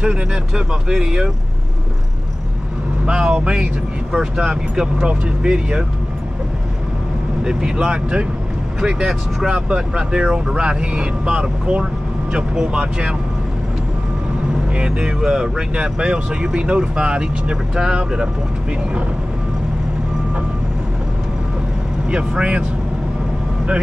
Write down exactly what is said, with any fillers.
tuning into my video. By all means, if it's the first time you come across this video, if you'd like to, click that subscribe button right there on the right hand bottom corner. Jump aboard my channel and do uh, ring that bell so you'll be notified each and every time that I post a video. Yeah, friends.